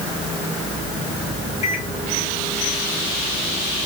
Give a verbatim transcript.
(no speech)